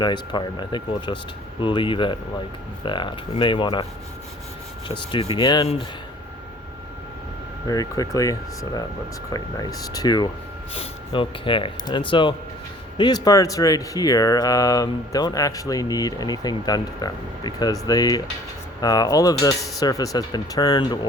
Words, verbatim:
nice part, and I think we'll just leave it like that. We may want to just do the end very quickly, so that looks quite nice too. Okay, and so these parts right here um, don't actually need anything done to them, because they uh, all of this surface has been turned